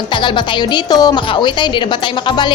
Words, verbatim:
Tagal ba tayo dito? Makauwi tayo? Hindi na ba tayo makabalik?